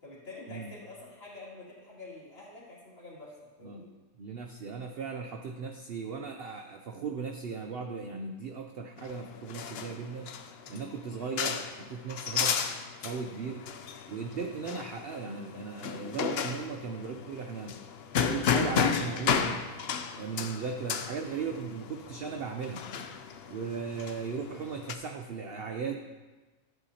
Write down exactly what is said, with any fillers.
فبالتالي انت عايز تعمل مم. اصلا حاجه قبل ما تعمل حاجه لاهلك، عايز تعمل حاجه لنفسك، اه، فاهمني؟ لنفسي انا فعلا حطيت نفسي، وانا فخور بنفسي يعني. بعض يعني دي اكتر حاجه انا فخور بنفسي فيها جدا، ان انا كنت صغير حطيت نفسي هدف قوي كبير، وقدرت ان انا احققه. يعني انا لدرجه ان هم كانوا بيقولوا لي احنا بنقول طبعا من المذاكره حاجات غريبه كنت ما كنتش انا بعملها، ويروحوا هم يتفسحوا في الاعياد